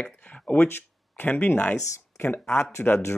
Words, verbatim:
which can be nice, can add to that